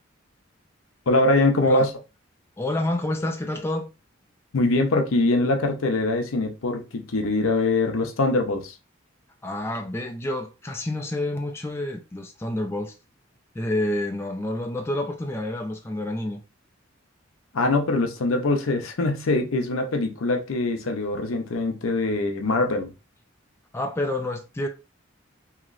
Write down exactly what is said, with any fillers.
Hola Brian, ¿cómo vas? Hola, hola Juan, ¿cómo estás? ¿Qué tal todo? Muy bien, por aquí viene la cartelera de cine porque quiero ir a ver los Thunderbolts. Ah, ve, yo casi no sé mucho de los Thunderbolts. Eh, no, no, lo- no tuve la oportunidad de verlos cuando era niño. Ah, no, pero los Thunderbolts es una, se- es una película que salió recientemente de Marvel. Ah, pero no es, tie-